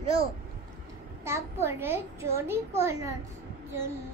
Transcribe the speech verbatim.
তারপরে চুরি করার জন্য